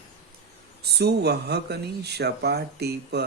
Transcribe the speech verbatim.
સુવાહકની સપાટી પર